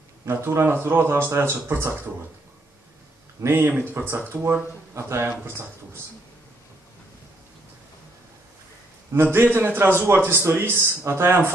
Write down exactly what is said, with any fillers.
Natura natyrata është ajo që përcaktohet. Ne jemi të përcaktuar, ata janë përcaktues. Në detën e trazuar të historisë, ata janë